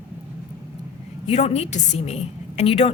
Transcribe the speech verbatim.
You don't need to see me, and you don't